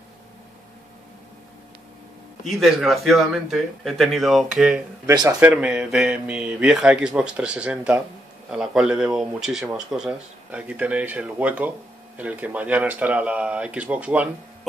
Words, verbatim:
Y desgraciadamente he tenido que deshacerme de mi vieja Xbox trescientos sesenta, a la cual le debo muchísimas cosas. Aquí tenéis el hueco en el que mañana estará la Xbox One.